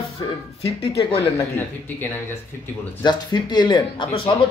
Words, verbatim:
Fifty কে কইলেন নাকি? না ফিফটি কে না, আমি জাস্ট ফিফটি বলেছি। জাস্ট ফিফটি এলেন আপনার সর্বোচ্চ